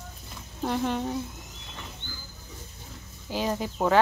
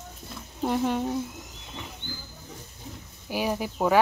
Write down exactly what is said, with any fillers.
Uh-huh. Ini tadi pura